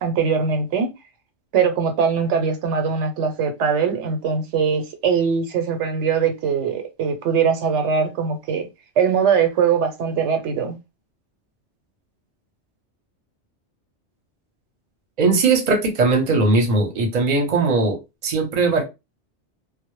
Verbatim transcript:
anteriormente, pero como tal nunca habías tomado una clase de pádel, entonces él se sorprendió de que eh, pudieras agarrar como que el modo de juego bastante rápido. En sí es prácticamente lo mismo y también como siempre va